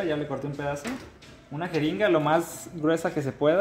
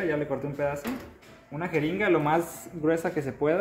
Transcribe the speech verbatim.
Ya le corté un pedazo. Una jeringa lo más gruesa que se pueda.